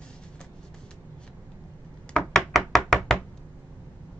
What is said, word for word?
(no speech)